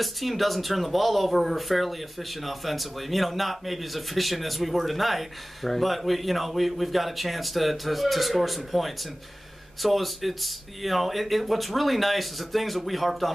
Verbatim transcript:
This team doesn't turn the ball over. We're fairly efficient offensively. You know, not maybe as efficient as we were tonight, right. but we, you know, we we've got a chance to to, to score some points. And so it's, it's you know, it, it, what's really nice is the things that we harped on